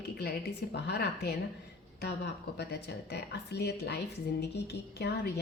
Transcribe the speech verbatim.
की क्लैरिटी से बाहर आते हैं ना, तब आपको पता चलता है असलियत लाइफ ज़िंदगी की क्या